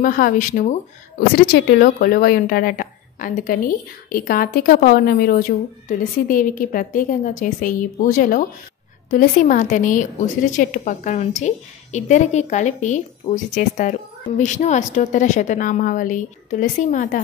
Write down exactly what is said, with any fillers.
మహావిష్ణువు ఉసిరి చెట్టులో కొలువై ఉంటాడట. అందుకని ఈ కార్తీక పౌర్ణమి రోజు తులసీదేవికి ప్రత్యేకంగా చేసే ఈ పూజలో తులసి మాతని ఉసిరి చెట్టు పక్క నుంచి ఇద్దరికి కలిపి పూజ చేస్తారు. విష్ణు అష్టోత్తర శతనామావళి, తులసి మాత